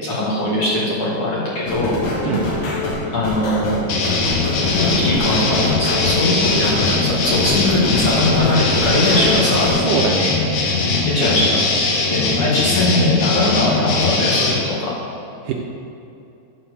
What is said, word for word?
さん交流してるところもあるんだけど、うん、あのいい感じなんですよ。そういう意味ではさ、そうするにさ、流れとか練習がさ、そうだね、出ちゃうじゃん。で、実際に流れがあったんだよ、それとか。え